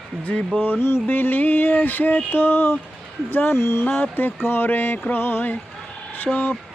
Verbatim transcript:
জীবন বিলিয়ে সে তো জান্নাতে করে ক্রয়, সব